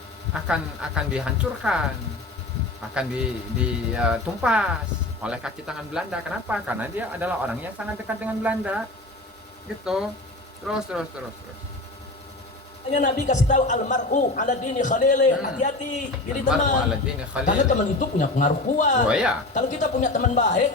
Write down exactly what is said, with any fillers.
akan akan dihancurkan, akan ditumpas uh, oleh kaki tangan Belanda. Kenapa? Karena dia adalah orang yang sangat dekat dengan Belanda, gitu. Terus terus terus terus. Hanya Nabi kasih tahu almarhu ala dini khalili, hmm. hati-hati, jadi teman. Karena teman itu punya pengaruh kuat. Oh, iya. Kalau kita punya teman baik,